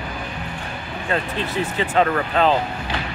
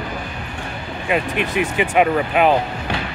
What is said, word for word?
Gotta teach these kids how to rappel.